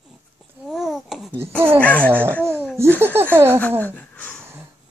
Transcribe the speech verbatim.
Yeah. Yeah.